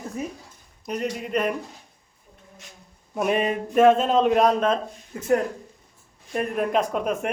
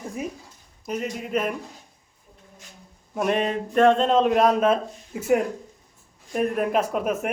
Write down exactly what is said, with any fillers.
এই যে দিকে দেখেন মানে দেখা যায় না অলরেডি আন্ডার, দেখছেন এই যে দেখেন কাজ করতেছে।